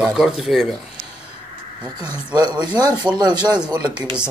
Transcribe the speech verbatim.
فكرت في ايه بقى؟ مش عارف والله، مش عارف اقول لك ايه بالظبط.